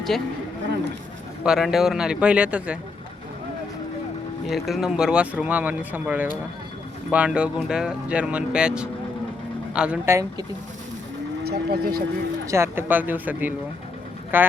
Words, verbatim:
परांड्यावरून आली पहिल्यातच आहे. एकच नंबर वासरू मामांनी सांभाळलंय बघा. बांडव बुंड जर्मन पॅच. अजून टाइम किती? चार पाच दिवसात चार ते पाच दिवसात येईल. काय